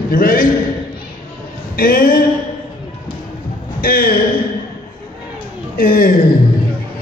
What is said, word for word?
You ready? And, and, and.